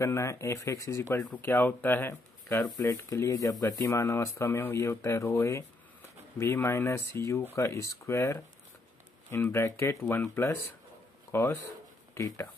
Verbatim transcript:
करना है। F x is equal to क्या होता है कर्व प्लेट के लिए जब गतिमान अवस्था में हो, ये होता है रो ए वी माइनस यू का square in bracket one plus cos theta.